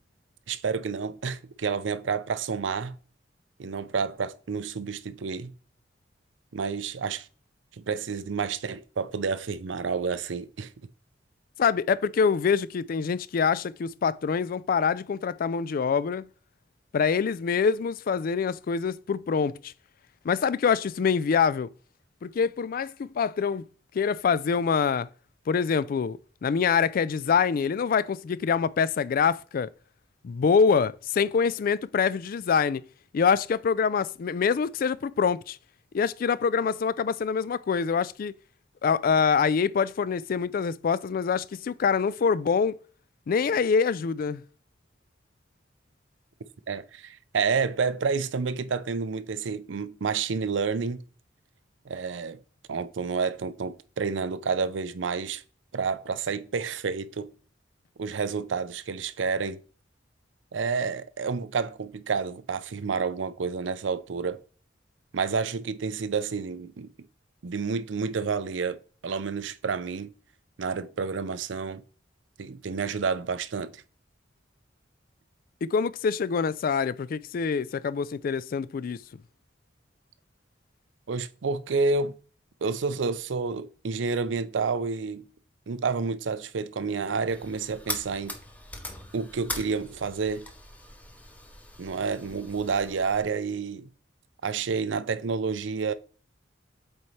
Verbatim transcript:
Espero que não, que ela venha para somar e não para nos substituir. Mas acho que precisa de mais tempo para poder afirmar algo assim. Sabe, é porque eu vejo que tem gente que acha que os patrões vão parar de contratar mão de obra para eles mesmos fazerem as coisas por prompt. Mas sabe que eu acho isso meio inviável? Porque por mais que o patrão queira fazer uma... Por exemplo, na minha área que é design, ele não vai conseguir criar uma peça gráfica boa sem conhecimento prévio de design. E eu acho que a programação, mesmo que seja por prompt, e acho que na programação acaba sendo a mesma coisa. Eu acho que a, a I A pode fornecer muitas respostas, mas eu acho que se o cara não for bom, nem a I A ajuda. É, é, é para isso também que está tendo muito esse machine learning. Pronto, não é tão, tão treinando cada vez mais para para sair perfeito os resultados que eles querem. É, é um bocado complicado afirmar alguma coisa nessa altura, mas acho que tem sido assim de muito, muita valia, pelo menos para mim, na área de programação, tem, tem me ajudado bastante. E como que você chegou nessa área? Por que que você, você acabou se interessando por isso? Pois porque eu, eu sou, sou, sou engenheiro ambiental e não estava muito satisfeito com a minha área, comecei a pensar em o que eu queria fazer, não é, Mu- mudar de área e achei na tecnologia